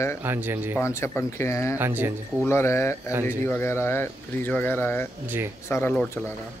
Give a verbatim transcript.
हाँ जी हाँ जी। पाँच छह पंखे हैं। हाँ जी हाँ जी। कूलर है, एलईडी वगैरह है, फ्रिज वगैरह है जी, सारा लोड चला रहा है।